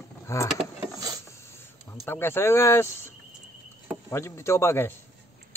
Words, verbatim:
Nah, mantap guys, ayo guys, wajib dicoba guys.